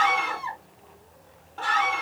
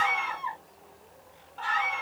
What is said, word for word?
(no speech)